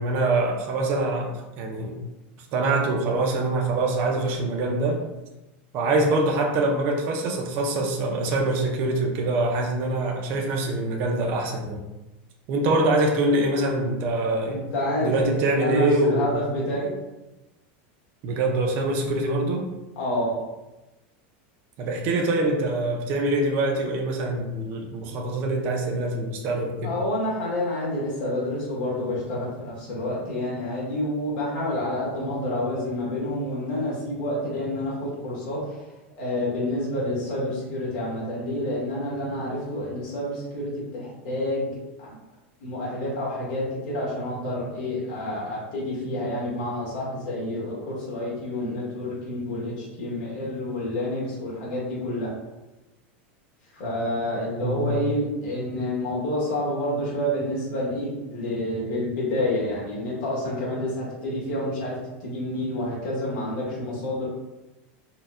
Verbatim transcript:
انا خلاص انا يعني اقتنعت وخلاص ان انا خلاص عايز اخش المجال ده. وعايز برضه حتى لما اجي اتخصص اتخصص ابقى سايبر سيكيورتي وكده، حاسس ان انا شايف نفسي في المجال ده احسن يعني. وانت برضه عايزك تقول لي ايه مثلا انت انت دلوقتي عارف بتعمل ده ايه؟ نفس الهدف بتاعي. وبجد هو سايبر سيكيورتي برضه؟ اه. طب احكي لي طيب انت بتعمل ايه دلوقتي، وايه مثلا المخططات اللي انت عايز تعملها في المستقبل وكده؟ هو انا حاليا عادي لسه بدرس وبرضه بشتغل في نفس الوقت يعني عادي، وبحاول على قد ما اقدر اوازن ما بينهم وان انا اسيب وقت ليا ان انا اخد كورسات. آه، بالنسبة للسايبر سيكيورتي عامة، ليه؟ لان انا اللي انا عرفته ان السايبر سيكيورتي بتحتاج مؤهلات او حاجات كتير عشان اقدر ايه آه، ابتدي فيها يعني، بمعنى صح، زي كورس الاي تي والنتوركينج والاتش تي ام ال واللينكس والحاجات دي كلها. فاللي هو ايه، ان الموضوع صعب برضو شوية بالنسبة لايه ل- للبداية، يعني ان انت اصلا كمان لسه هتبتدي فيها ومش عارف تبتدي منين وهكذا، وما عندكش مصادر